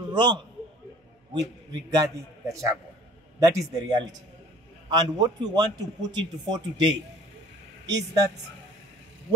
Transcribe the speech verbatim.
wrong with Rigathi Gachagua. That is the reality. And what we want to put into for today is that